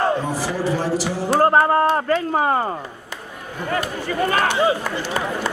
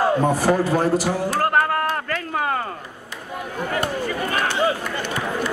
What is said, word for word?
मा फोर्ट भएको छ ठुलो बाबा ब्याङ्कमा